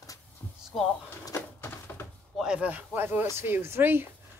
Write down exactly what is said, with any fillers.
squat, whatever, whatever works for you. Three,